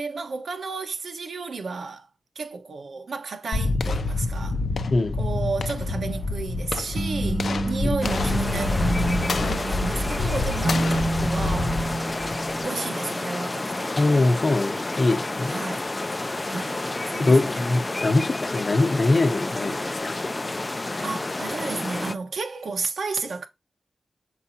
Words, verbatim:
で、まあ、他の羊料理は結構こう、まあ、硬いと言いますか、うん。こう、ちょっと食べにくいですし、匂いも気になるので、あれなんですけど、でもなんかここは美味しいです、これは。ああ、そうなんだ。いいですね。はい。はい。そうでど、すね。ラムチョップって何、何味のやつですか？あ、あれはですね、あの、結構スパイスが